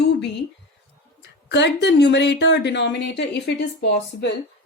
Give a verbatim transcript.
two b. Cut the numerator or denominator if it is possible